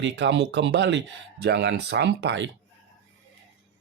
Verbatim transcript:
diri kamu kembali. Jangan sampai